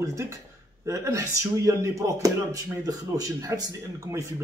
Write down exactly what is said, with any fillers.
ولدك نحس شويه لي بروكيرور باش ما يدخلوهش للحبس، لانكم ما يفي